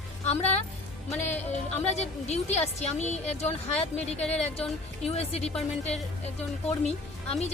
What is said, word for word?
আমরা মানে আমরা যে ডিউটি আসছি, আমি একজন হায়াত মেডিকেলের একজন ইউএসজি ডিপার্টমেন্টের একজন কর্মী। আমি